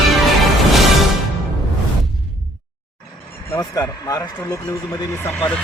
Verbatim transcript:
नमस्कार, महाराष्ट्र लोक न्यूजमध्ये मी संपादक